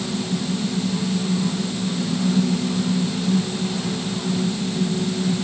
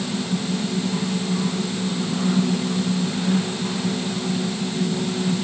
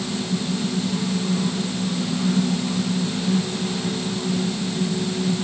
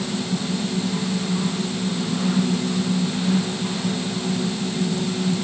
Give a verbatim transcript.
(no speech)